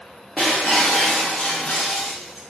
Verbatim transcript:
(no speech)